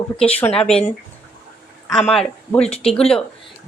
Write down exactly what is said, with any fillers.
প্রভুকে শোনাবেন আমার ভুল ত্রুটিগুলো।